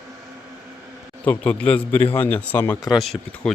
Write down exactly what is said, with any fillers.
Тобто для зберігання саме краще підходить